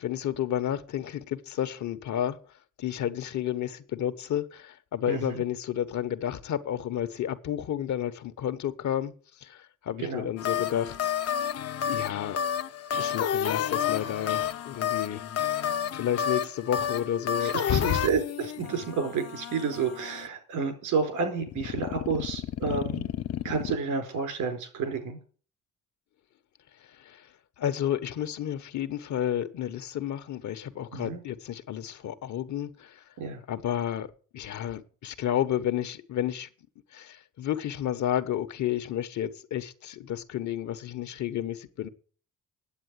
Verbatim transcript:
Wenn ich so drüber nachdenke, gibt's da schon 'n paar, die ich halt nicht regelmäßig benutze. Aber immer, Mhm. wenn ich so da dran gedacht habe, auch immer als die Abbuchung dann halt vom Konto kam, habe ich mir Genau. dann so gedacht: „Ja, ich l lasse das mal da irgendwie vielleicht nächste Woche oder so.“ Das machen wirklich viele so. Ähm, so auf Anhieb, wie viele Abos, ähm, kannst du dir dann vorstellen zu kündigen? Also, ich müsste mir auf jeden Fall 'ne Liste machen, weil ich habe auch grad Mhm. jetzt nicht alles vor Augen. Ja. Aber ja, ich glaube, wenn ich wenn ich wirklich mal sage: „Okay, ich möchte jetzt echt das kündigen, was ich nicht regelmäßig ben“